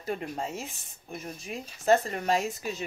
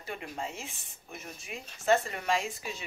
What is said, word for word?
de maïs aujourd'hui. Ça, c'est le maïs que je